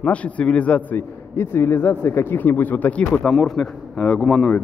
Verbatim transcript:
нашей цивилизацией и цивилизацией каких-нибудь вот таких вот аморфных э, гуманоидов.